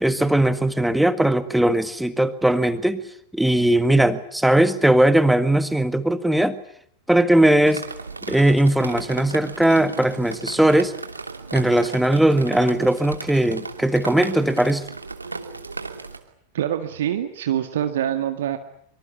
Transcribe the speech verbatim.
Esto pues me funcionaría para lo que lo necesito actualmente. Y mira, sabes, te voy a llamar en una siguiente oportunidad para que me des eh, información acerca, para que me asesores en relación a los- al micrófono que, que te comento, ¿te parece? Claro que sí, si gustas ya en otra